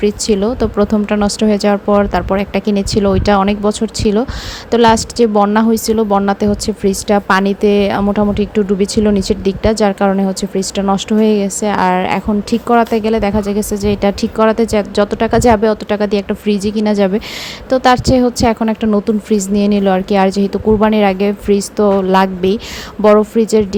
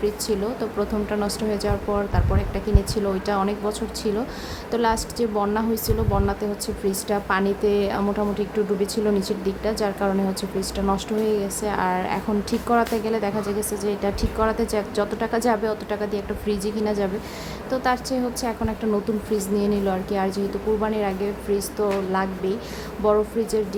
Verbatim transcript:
Fridge ছিল, তো প্রথমটা নষ্ট হয়ে যাওয়ার পর তারপর একটা কিনেছিল, ওইটা অনেক বছর ছিল। তো লাস্ট যে বন্যা হয়েছিল, বন্যাতে হচ্ছে ফ্রিজটা পানিতে মোটামুটি একটু ডুবেছিল নিচের দিকটা, যার কারণে হচ্ছে ফ্রিজটা নষ্ট হয়ে গেছে। আর এখন ঠিক করাতে গেলে দেখা গেছে যে এটা ঠিক করাতে যত টাকা যাবে অত টাকা দিয়ে একটা ফ্রিজই কিনা যাবে। তো তার চেয়ে হচ্ছে এখন একটা নতুন ফ্রিজ নিয়ে নিল আর কি। আর যেহেতু কুরবানির আগে ফ্রিজ তো লাগবেই, বড় ফ্রিজের